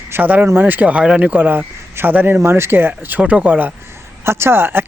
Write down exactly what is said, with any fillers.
সাধারণ মানুষকে হয়রানি করা, সাধারণ মানুষকে ছোট করা। আচ্ছা,